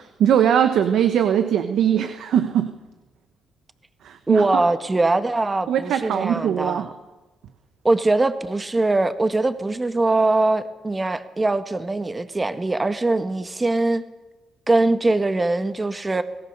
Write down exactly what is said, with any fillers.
你说我要要准备一些我的简历，然后我觉得会不会不太唐是这样的。突了？我觉得不是，我觉得不是说你要要准备你的简历，而是你先跟这个人就是